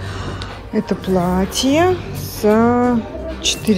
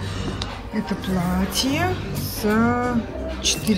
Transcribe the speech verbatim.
Это платье за четыре